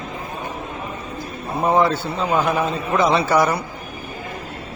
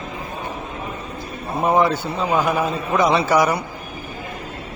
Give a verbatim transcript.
అమ్మవారి సింహ వాహనానికి కూడా అలంకారం.